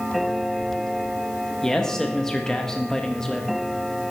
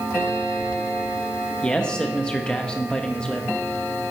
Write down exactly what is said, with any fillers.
"Yes," said Mister Jackson, biting his lip.